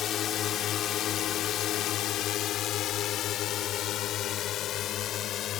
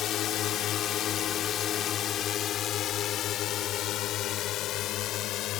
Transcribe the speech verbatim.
(no speech)